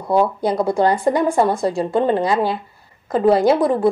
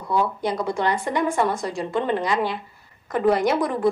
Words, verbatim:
Ho yang kebetulan sedang bersama Sojun pun mendengarnya. Keduanya buru-buru